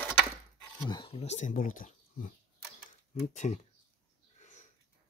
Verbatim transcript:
Voilà, c'est un bon lotal. Tiens.